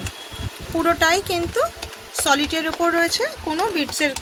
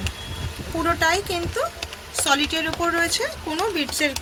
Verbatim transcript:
পুরোটাই কিন্তু সলিডের উপর রয়েছে, কোনো বিটসের